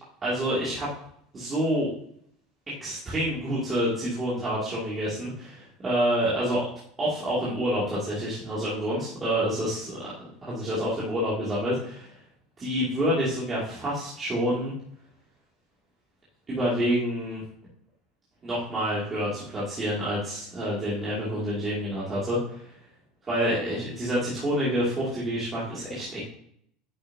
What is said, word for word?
Also ich habe so extrem gute Zitronentarts schon gegessen. Äh, also oft auch im Urlaub tatsächlich, aus irgendeinem Grund. Äh, es ist, äh, hat sich das auf dem Urlaub gesammelt. Die würde ich sogar fast schon überlegen, nochmal höher zu platzieren als äh, den Erdbeerkuchen, den ich eben genannt hatte. Weil ich, dieser zitronige, fruchtige Geschmack ist echt